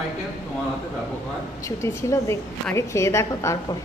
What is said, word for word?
Item তোমার হাতে ব্যাপক হয়। ছুটি ছিল, দেখ আগে খেয়ে দেখো তারপর।